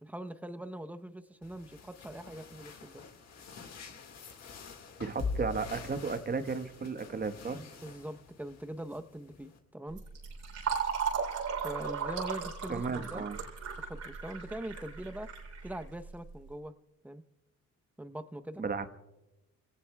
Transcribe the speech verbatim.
نحاول نخلي بالنا موضوع في الفلوس عشان مش يتحطش على اي حاجه في الفلوس كده. بيتحط على اكلات واكلات يعني، مش كل الاكلات صح؟ بالظبط كده، انت كده لقطت اللي فيه تمام. فزي ما بقولك تمام تمام. تحط تمام، بتعمل التتبيله بقى تدعك بيها السمك من جوه، فاهم؟ من بطنه كده. بدعك